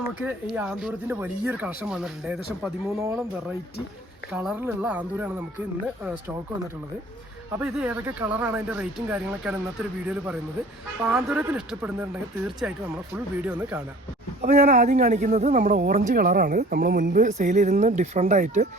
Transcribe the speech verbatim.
നമുക്ക് ഈ ആന്തൂരത്തിൻ്റെ വലിയൊരു കളക്ഷൻ വന്നിട്ടുണ്ട്. ഏകദേശം പതിമൂന്നോളം വെറൈറ്റി കളറിലുള്ള ആന്തൂരാണ് നമുക്ക് ഇന്ന് സ്റ്റോക്ക് വന്നിട്ടുള്ളത്. അപ്പോൾ ഇത് ഏതൊക്കെ കളറാണ്, അതിൻ്റെ റേറ്റും കാര്യങ്ങളൊക്കെയാണ് ഇന്നത്തെ ഒരു വീഡിയോയിൽ പറയുന്നത്. അപ്പോൾ ആന്തൂരത്തിന് ഇഷ്ടപ്പെടുന്നുണ്ടെങ്കിൽ തീർച്ചയായിട്ടും നമ്മൾ ഫുൾ വീഡിയോ ഒന്ന് കാണാം. അപ്പോൾ ഞാൻ ആദ്യം കാണിക്കുന്നത് നമ്മുടെ ഓറഞ്ച് കളറാണ്. നമ്മൾ മുൻപ് സെയിൽ ചെയ്തിരുന്ന ഡിഫറൻ്റ് ആയിട്ട്